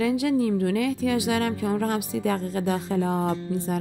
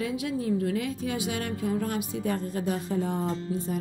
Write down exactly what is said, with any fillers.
برنج نیم دونه احتیاج دارم که اون رو هم سی دقیقه داخل آب میذارم.